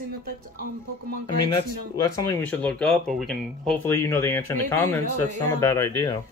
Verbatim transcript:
Same effect on Pokemon cards. I mean, that's you know. that's something we should look up, or we can, hopefully you know the answer in Maybe the comments. You know that's it, not yeah. a bad idea.